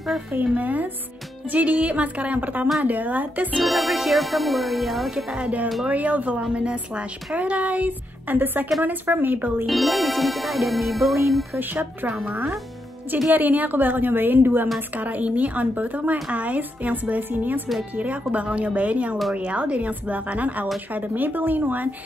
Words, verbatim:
super famous. Jadi maskara yang pertama adalah this one over here from L'Oreal. Kita ada L'Oreal Volumina slash Paradise. And the second one is from Maybelline. Di sini kita ada Maybelline Push Up Drama. Jadi hari ini aku bakal nyobain dua maskara ini on both of my eyes. Yang sebelah sini, yang sebelah kiri aku bakal nyobain yang L'Oreal, dan yang sebelah kanan I will try the Maybelline one.